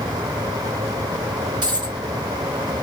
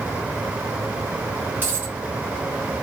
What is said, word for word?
(no speech)